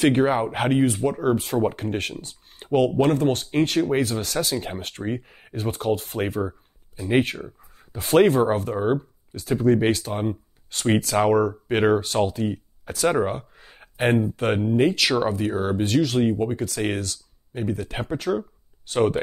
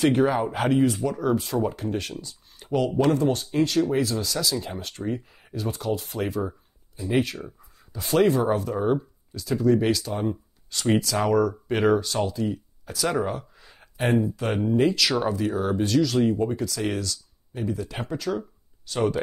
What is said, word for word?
figure out how to use what herbs for what conditions? Well, one of the most ancient ways of assessing chemistry is what's called flavor and nature. The flavor of the herb is typically based on sweet, sour, bitter, salty, et cetera. And the nature of the herb is usually what we could say is maybe the temperature. So the